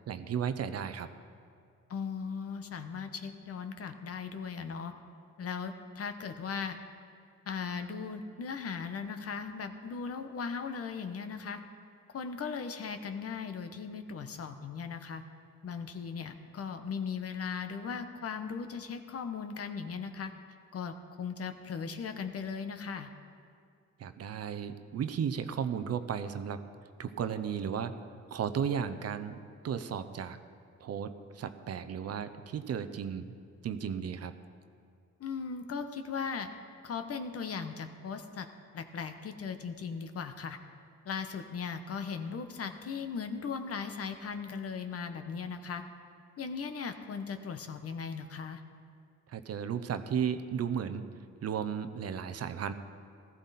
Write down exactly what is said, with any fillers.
แหล่งที่ไว้ใจได้ครับอ๋อสามารถเช็กย้อนกลับได้ด้วยอะเนาะแล้วถ้าเกิดว่าอ่าดูเนื้อหาแล้วนะคะแบบดูแล้วว้าวเลยอย่างเงี้ยนะคะคนก็เลยแชร์กันง่ายโดยที่ไม่ตรวจสอบอย่างเงี้ยนะคะบางทีเนี่ยก็ไม่มีเวลาหรือว่าความรู้จะเช็กข้อมูลกันอย่างเงี้ยนะคะก็คงจะเผลอเชื่อกันไปเลยน่ะค่ะ อยากได้วิธีเช็คข้อมูลทั่วไปสำหรับทุกกรณีหรือว่าขอตัวอย่างการตรวจสอบจากโพสต์สัตว์แปลกหรือว่าที่เจอจริงจริงๆดีครับอืมก็คิดว่าขอเป็นตัวอย่างจากโพสต์สัตว์แปลกๆที่เจอจริงๆดีกว่าค่ะล่าสุดเนี่ยก็เห็นรูปสัตว์ที่เหมือนรวมหลายสายพันธุ์กันเลยมาแบบเนี้ยนะคะอย่างเงี้ยเนี่ยควรจะตรวจสอบยังไงเหรอคะถ้าเจอรูปสัตว์ที่ดูเหมือนรวมหลายๆสายพันธุ์